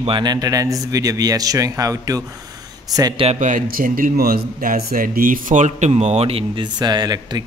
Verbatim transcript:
one hundred, and this video we are showing how to set up a gentle mode as a default mode in this uh, electric